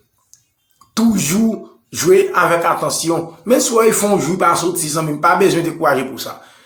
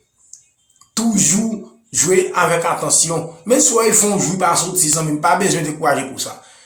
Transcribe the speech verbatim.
Toujours jouer avec attention. Mais soit ils font jouer par sortir, ça même pas besoin de courage pour ça.